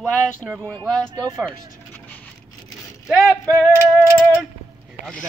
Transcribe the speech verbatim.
Last, and whoever went last, go first. Step in! Here, I'll get